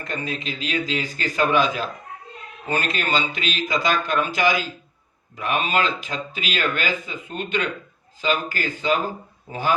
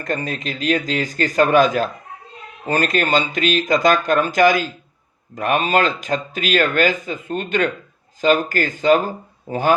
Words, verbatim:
करने के लिए देश के सब राजा, उनके मंत्री तथा कर्मचारी, ब्राह्मण, क्षत्रिय, वैश्य, शूद्र, सब के सब वहाँ